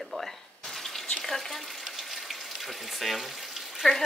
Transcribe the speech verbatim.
Good boy. What you cooking? Cooking salmon.